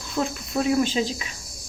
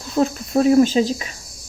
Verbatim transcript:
Pufur pufur yumuşacık.